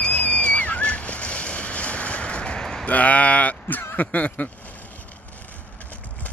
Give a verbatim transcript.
Ah.